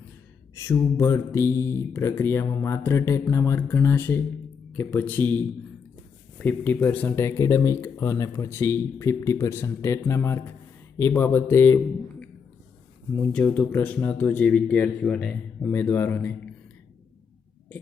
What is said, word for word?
શું ભરતી પ્રક્રિયામાં માત્ર ટેટના માર્ક ગણાશે કે પછી ફિફ્ટી પર્સન્ટ એકેડેમિક અને પછી ફિફ્ટી પર્સન્ટ ટેટના માર્ક? એ બાબતે મૂંઝવતો પ્રશ્ન હતો જે વિદ્યાર્થીઓને ઉમેદવારોને